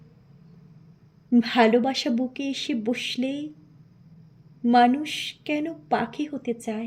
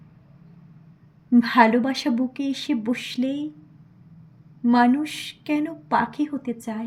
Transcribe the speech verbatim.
ভালোবাসা বুকে এসে বসলেই মানুষ কেন পাখি হতে চায়?